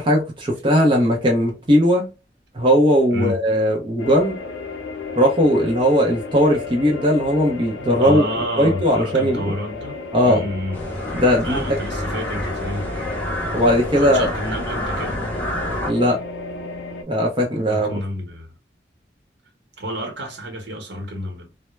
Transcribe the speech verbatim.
حاجة كنت شفتها لما كان كيلوا هو و- امم وجان راحوا اللي هو الطور الكبير ده اللي هم بيدربوا اه فايتو علشان يبقوا. الدوران ده. اه امم ده دي اه حاجة. بس فاكر دي تاني. وبعد متفرجتش على كده التورنمنت كده. لا، لا فاتني ارك بقى. النمل هو الارك احسن حاجه فيه اصلا ارك النمل.